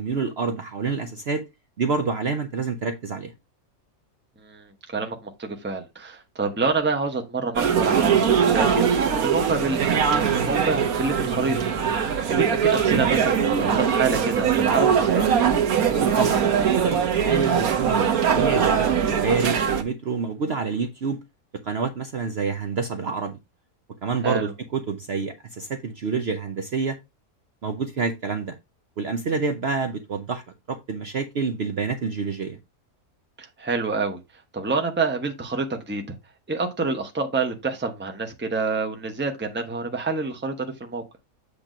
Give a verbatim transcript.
ميول الأرض حوالين الأساسات دي برضه علامة أنت لازم تركز عليها. إمم، كلامك منطقي فعلًا. طب لو أنا بقى عاوز أتمرن أكتر على الأساسات كده، الموقع building الموقع بيرسل لي في الخريطة، بيبقى في أمثلة مثلًا لأبسط حالة كده بالعربي المترو موجودة على اليوتيوب في قنوات مثلًا زي هندسة بالعربي، وكمان برضه حلو. في كتب زي أساسات الجيولوجيا الهندسية موجود فيها الكلام ده، والأمثلة ديّة بقى بتوضح لك ربط المشاكل بالبيانات الجيولوجية. حلو أوي. طب لو أنا بقى قابلت خريطة جديدة، إيه أكتر الأخطاء بقى اللي بتحصل مع الناس كده، وإن إزاي أتجنبها وأنا باحلل الخريطة دي في الموقع؟